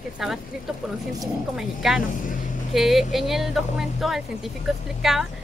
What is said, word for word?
que estaba escrito por un científico mexicano, que en el documento el científico explicaba